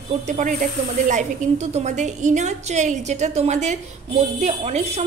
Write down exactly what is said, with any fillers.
করতে পারো। এটা তোমাদের লাইফে কিন্তু তোমাদের ইনার চাইল্ড, যেটা তোমাদের মধ্যে অনেক সময়